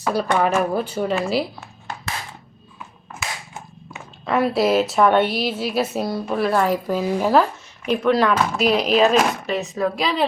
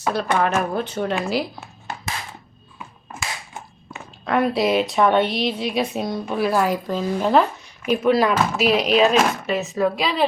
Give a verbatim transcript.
అసలు పాడవు చూడండి. అంతే, చాలా ఈజీగా సింపుల్గా అయిపోయింది కదా. ఇప్పుడు నా ఇయర్ రింగ్స్ ప్లేస్లోకి అది